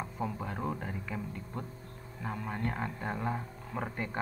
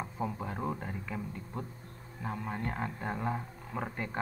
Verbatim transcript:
form baru dari Kemdikbud, namanya adalah Merdeka